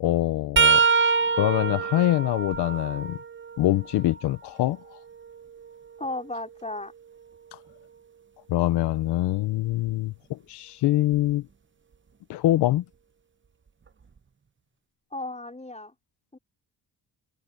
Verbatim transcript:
어 그러면은 하이에나보다는 몸집이 좀 커? 어, 맞아. 그러면은 혹시 표범? 어, 아니야.